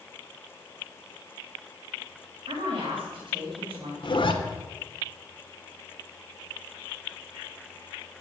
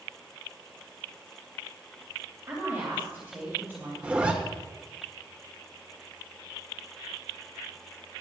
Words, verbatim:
I'm not asked to take you to my home.